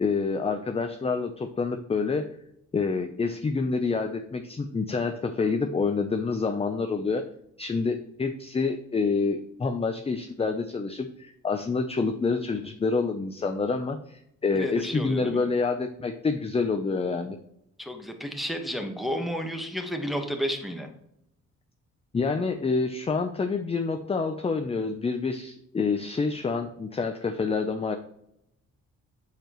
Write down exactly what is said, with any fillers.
e, arkadaşlarla toplanıp böyle e, eski günleri yad etmek için internet kafeye gidip oynadığımız zamanlar oluyor. Şimdi hepsi e, bambaşka işlerde çalışıp aslında çolukları çocukları olan insanlar ama e, Yine de şey eski oluyor günleri değil mi? böyle yad etmek de güzel oluyor yani. Çok güzel. Peki şey diyeceğim. Go mu oynuyorsun yoksa bir nokta beş mi yine? Yani e, şu an tabii bir nokta altı oynuyoruz. bir nokta beş e, şey şu an internet kafelerde maalesef